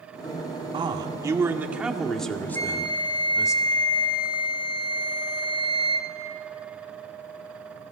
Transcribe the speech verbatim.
Ah, you were in the cavalry service then. I see.